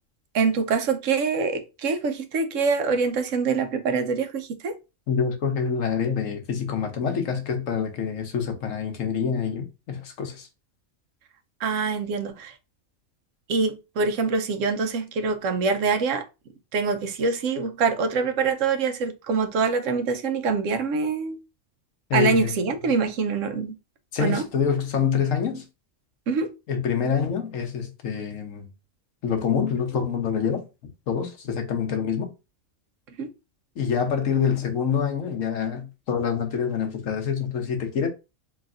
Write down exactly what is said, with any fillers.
En tu caso, ¿qué, qué escogiste? ¿Qué orientación de la preparatoria escogiste? Yo escogí el área de físico-matemáticas, que es para la que se usa para ingeniería y esas cosas. Ah, entiendo. Y, por ejemplo, si yo entonces quiero cambiar de área, tengo que sí o sí buscar otra preparatoria, hacer como toda la tramitación y cambiarme al año Eh, siguiente, me imagino, ¿no? ¿O sí, no? te digo que son tres años. Ujú. El primer año es este, lo común, lo- todo el mundo lo lleva, todos, es exactamente lo mismo. Ujú. Y ya a partir del segundo año, ya todas las materias van enfocadas a eso. Entonces, si te quieres